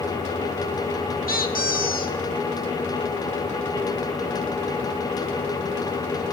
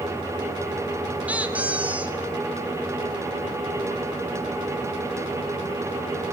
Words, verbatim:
(no speech)